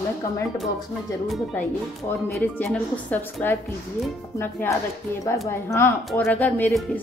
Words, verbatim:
हमें comment box में ज़रूर बताइए और मेरे चैनल को सब्सक्राइब कीजिए। अपना ख्याल रखिए, बाय बाय। हाँ, और अगर मेरे